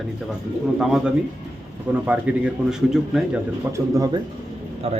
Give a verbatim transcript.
নিতে পারবেন। কোনো দামাদামি কোনো মার্কেটিংয়ের কোনো সুযোগ নেই। যাদের পছন্দ হবে তারা